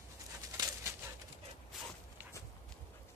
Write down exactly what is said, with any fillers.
(no speech)